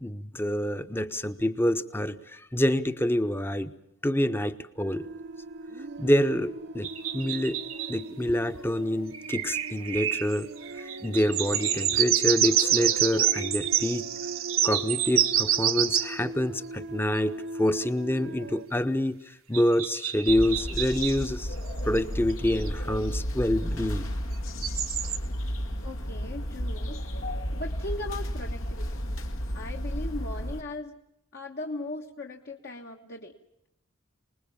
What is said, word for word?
the that some peoples are genetically wired to be night owl. Their like mel- like melatonin kicks in later, their body temperature dips later, and their peak cognitive performance happens at night, forcing them into early bird schedules, reduces productivity and harms well-being. Okay, true. But think about productivity. I believe morning hours are the most productive time of the day.